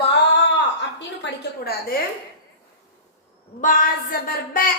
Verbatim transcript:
பா அப்படின்னு படிக்க கூடாது. பா ஜபர் ப